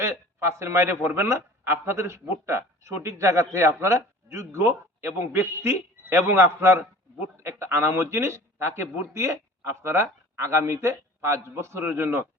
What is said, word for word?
পাশের মাইরে পড়বেন না। আপনাদের ভোটটা সঠিক জায়গাতে আপনারা যোগ্য এবং ব্যক্তি এবং আপনার ভোট একটা আনামত জিনিস, তাকে ভোট দিয়ে আপনারা আগামীতে পাঁচ বছরের জন্য